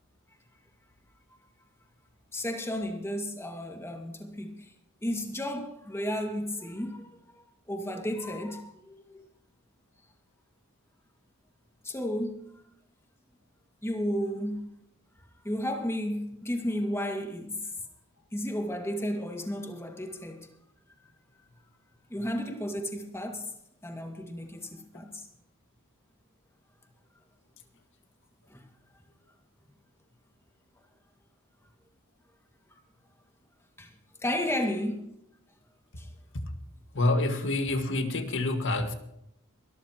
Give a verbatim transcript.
section in this uh, um, topic. Is job loyalty overdated? So you you help me give me why it's is it overdated or is not overdated? You handle the positive parts and I'll do the negative parts. Can you hear me? Well, if we if we take a look at